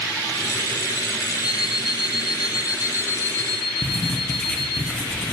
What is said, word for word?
(no speech)